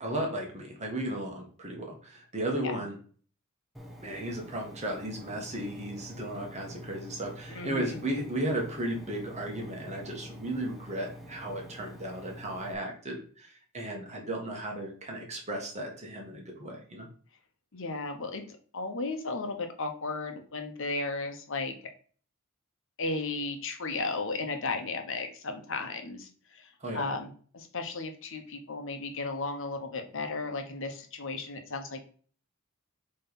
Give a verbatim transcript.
A lot like me, like, we get along pretty well. The other Yeah. one, man, he's a problem child, he's messy, he's doing all kinds of crazy stuff. Anyways, Mhm. we we had a pretty big argument, and I just really regret how it turned out and how I acted, and I don't know how to kinda express that to him in a good way, you know? Yeah, well, it's always a little bit awkward when there's, like, a trio in a dynamic sometimes, Oh, yeah. um, especially if two people maybe get along a little bit better, like, in this situation, it sounds like